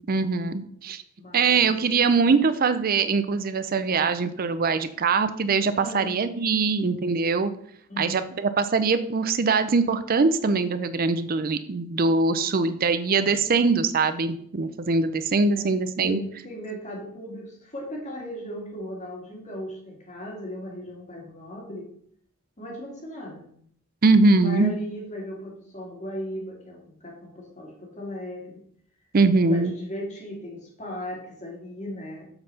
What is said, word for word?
Uhum. É, eu queria muito fazer, inclusive, essa viagem para o Uruguai de carro, porque daí eu já passaria ali, entendeu? Aí já, já passaria por cidades importantes também do Rio Grande do, Li- do Sul, e daí ia descendo, sabe? Ia fazendo descendo, descendo, descendo. Sim, sim, mercado público. Se tu for para aquela região que o Ronaldinho Gaúcho tem casa, ali é uma região, um bairro nobre, não vai te acontecer nada. Tu vai Uhum, ali, tu vai ver o pôr do sol no Guaíba, que é um cartão postal de Porto Alegre. Tu vai te uhum. divertir, tem os parques ali, né?